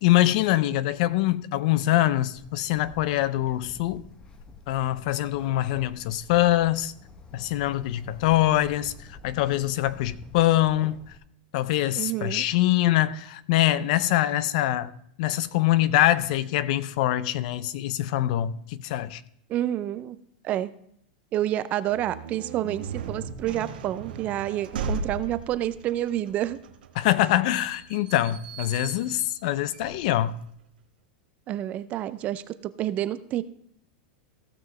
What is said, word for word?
Imagina, amiga, daqui a algum- alguns anos, você na Coreia do Sul, ah, fazendo uma reunião com seus fãs, assinando dedicatórias, aí talvez você vá para o Japão, talvez para a Uhum. China, né? Nessa, nessa, nessas comunidades aí que é bem forte, né? Esse, esse fandom. O que que você acha? Uhum. É, eu ia adorar, principalmente se fosse pro Japão, já ia encontrar um japonês pra minha vida. Então, às vezes, às vezes tá aí, ó. É verdade, eu acho que eu tô perdendo tempo.